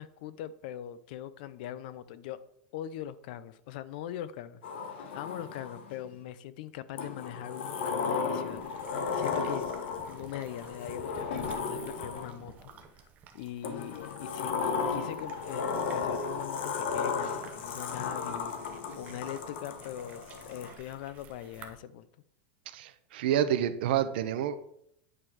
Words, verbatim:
scooter, pero quiero cambiar una moto. Yo odio los carros, o sea, no odio los carros. Amo los carros, pero me siento incapaz de manejar uno por mi ciudad. Siento que no me daría, me daría mucho tiempo, entonces prefiero una moto. Y, y si quise que, eh, casarme una moto pequeña, una Navi, una eléctrica, pero eh, estoy ahorrando para llegar a ese punto. Fíjate que, o sea, tenemos